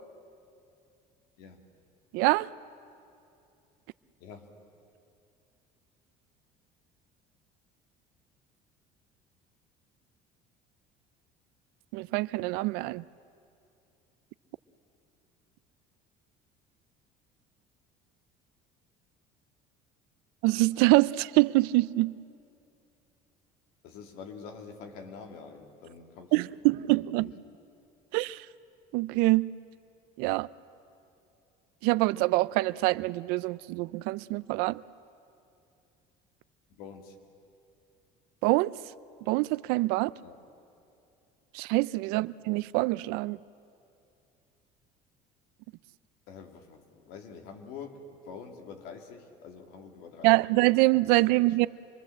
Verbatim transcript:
Ja? Ja. Mir fallen keine Namen mehr ein. Was ist das denn? Das ist, weil du gesagt hast, dir fallen keine Namen mehr ein. Dann kommst du. Okay. Ja. Ich habe jetzt aber auch keine Zeit mehr, die Lösung zu suchen. Kannst du mir verraten? Bones. Bones? Bones hat keinen Bart? Scheiße, wieso habe ich den nicht vorgeschlagen? Äh, weiß ich nicht, Hamburg, Bones über dreißig, also Hamburg über dreißig. Ja, seitdem, seitdem wir